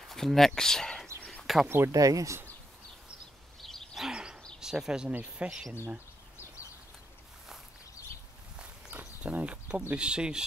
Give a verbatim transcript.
for the next couple of days. See if there's any fish in there. Don't know, you can probably see